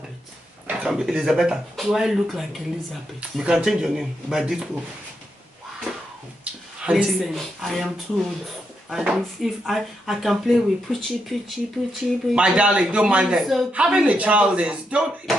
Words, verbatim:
I can be Elizabeth. Do I look like Elizabeth? You can change your name by this book. Wow. Listen, I am too old. And if, if I I can play with Pucci, Pucci, Pucci, Pucci. My darling, don't mind that. So having a child is don't